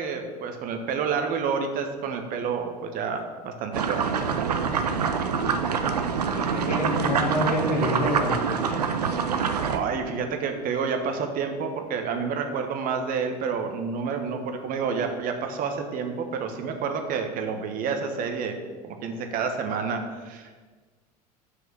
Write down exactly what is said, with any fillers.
eh, pues con el pelo largo y luego ahorita es con el pelo pues ya bastante corto. Ay, fíjate que te digo, ya pasó tiempo porque a mí me recuerdo más de él, pero no me, no, porque como digo, ya, ya pasó hace tiempo, pero sí me acuerdo que, que lo veía esa serie, como quien dice, cada semana.